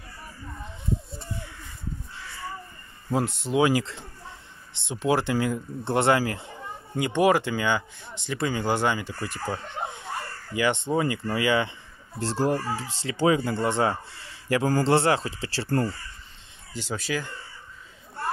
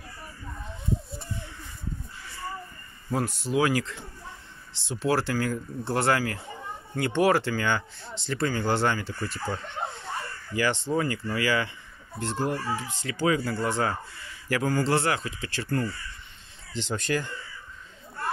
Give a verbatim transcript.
Вон слоник с упоротыми глазами. Не поротыми, а слепыми глазами. Такой типа, я слоник, но я без гла... слепой на глаза. Я бы ему глаза хоть подчеркнул. Здесь вообще